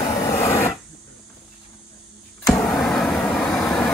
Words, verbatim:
(no speech)